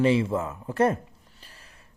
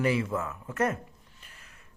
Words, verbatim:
neighbor. Okay.